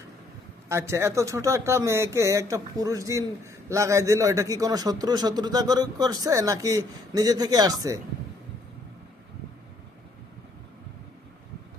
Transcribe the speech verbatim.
আচ্ছা, এত ছোট একটা মেয়েকে একটা পুরুষ জিন লাগাই দিল, এটা কি কোনো শত্রু শত্রুতা করে করছে নাকি নিজে থেকে আসছে?